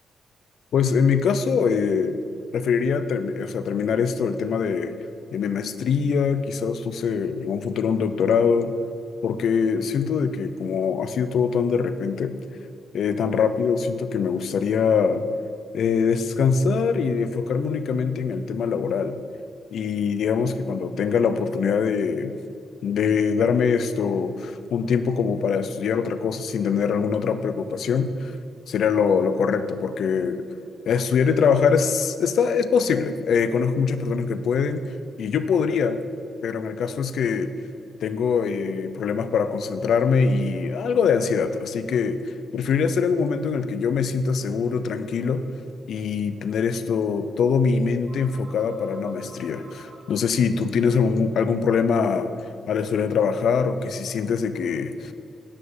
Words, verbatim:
Pues en mi caso, eh, preferiría termi- o sea, terminar esto, el tema de, de mi maestría, quizás, no sé, en un futuro un doctorado, porque siento de que como ha sido todo tan de repente, eh, tan rápido, siento que me gustaría eh, descansar y enfocarme únicamente en el tema laboral. Y digamos que cuando tenga la oportunidad de, de darme esto, un tiempo como para estudiar otra cosa sin tener alguna otra preocupación, sería lo, lo correcto, porque estudiar y trabajar es, está, es posible. Eh, conozco muchas personas que pueden y yo podría, pero en el caso es que tengo eh, problemas para concentrarme y algo de ansiedad. Así que preferiría hacer en un momento en el que yo me sienta seguro, tranquilo y tener esto, todo mi mente enfocada para una maestría. No sé si tú tienes algún, algún problema al estudiar y trabajar o que si sientes de que